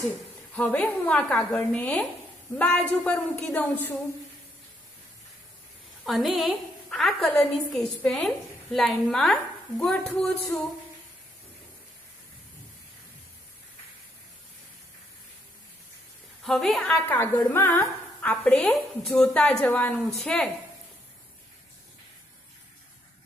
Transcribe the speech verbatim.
છે। હવે હું આ કાગળને બાજુ પર મૂકી દઉં છું અને આ કલરની સ્કેચ પેન લાઈનમાં ગોઠવું છું। હવે આ કાગળમાં આપણે જોતા જવાનું છે।